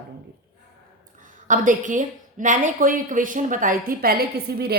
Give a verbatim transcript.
दूंगी। अब देखिए, मैंने कोई इक्वेशन बताई थी, पहले किसी भी